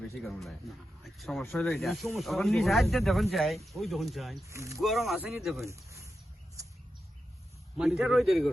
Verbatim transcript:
বেশি গরম নাই সমস্যা হলো এটা তখন নিজাইতে দেখুন চাই ওই দেখুন চাই গরম আসেনি দেখুন মানে রই দেরি